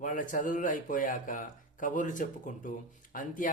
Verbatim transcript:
వాళ్ళ చదువులు అయిపోయాక కబుర్లు చెప్పుకుంటూ అంత్య